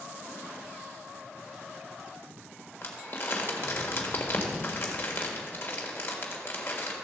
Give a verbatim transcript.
(no speech)